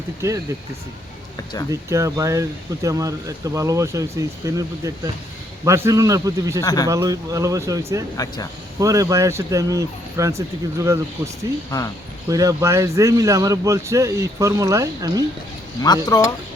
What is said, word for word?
থেকে দেখতেছি। আচ্ছা, দীক্ষা ভাইয়ের প্রতি আমার একটা ভালোবাসা হয়েছে, স্পেনের প্রতি একটা, বার্সেলোনার প্রতি বিশেষ করে ভালো ভালোবাসা হয়েছে। আচ্ছা, পরে ভাইয়ের সাথে আমি ফ্রান্সের থেকে যোগাযোগ করছি। হ্যাঁ, কইরা ভাইয়ের যেই মিলে আমার বলছে এই ফর্মুলায় আমি মাত্র